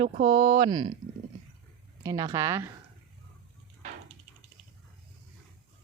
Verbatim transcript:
ทุกคนนี่นะคะ